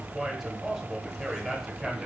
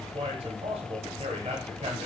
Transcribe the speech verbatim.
Why it's impossible to carry that to Canada.